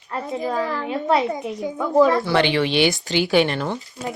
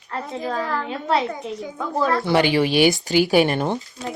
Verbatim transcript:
మరియు ఏ స్త్రీకైనను